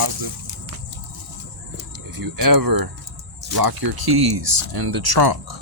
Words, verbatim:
If you ever lock your keys in the trunk